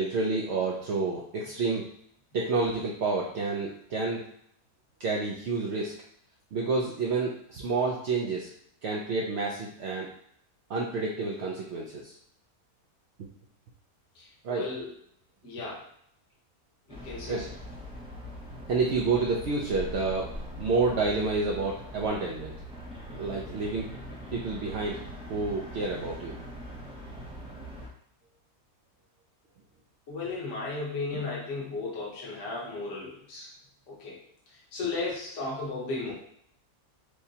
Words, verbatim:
literally or through extreme technological power can can carry huge risk because even small changes can create massive and unpredictable consequences, right? Well, yeah, you can say so. And if you go to the future, the more dilemma is about abandonment, like leaving people behind who care about you. Well, in my opinion, I think both options have moral limits. Okay. So let's talk about the emo.